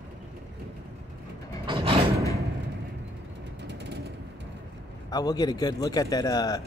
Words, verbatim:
I will get a good look at that uh,